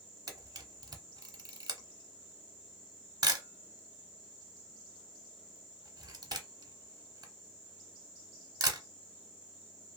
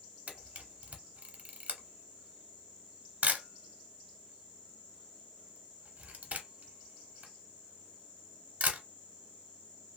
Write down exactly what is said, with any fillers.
(no speech)